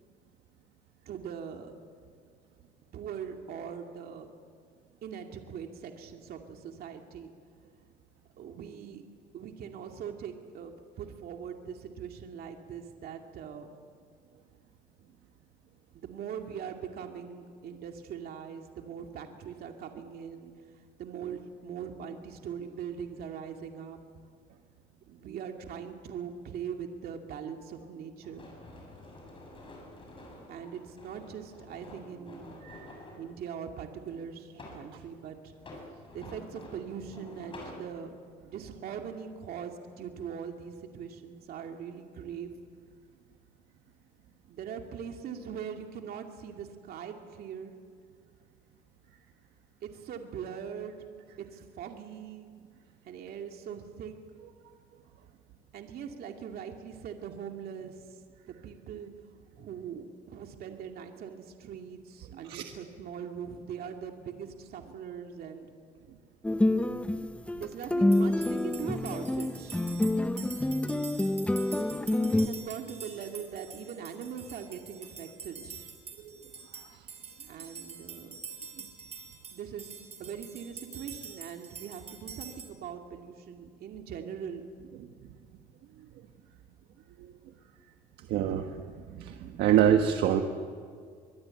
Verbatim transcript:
to the poor or the inadequate sections of the society. We, we can also take, uh, put forward the situation like this, that uh, the more we are becoming industrialized, the more factories are coming in, the more, more multi-story buildings are rising up. We are trying to play with the balance of nature. And it's not just, I think, in India or particular country, but the effects of pollution and the disharmony caused due to all these situations are really grave. There are places where you cannot see the sky clear. It's so blurred, it's foggy, and air is so thick. And yes, like you rightly said, the homeless, the people who, who spend their nights on the streets under a small roof, they are the biggest sufferers, and there's nothing much they can do about it. It has gone to the level that even animals are getting affected. And uh, this is a very serious situation, and we have to do something about pollution in general. Yeah, and I strong